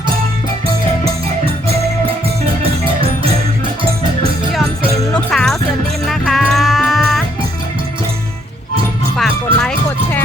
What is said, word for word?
พี่ออมสินลูกสาวเสือดินนะคะฝากกดไลค์กดแชร์